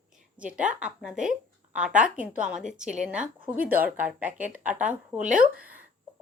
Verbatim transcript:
যেটা আপনাদের আটা কিন্তু আমাদের চেলে না, খুবই দরকার। প্যাকেট আটা হলেও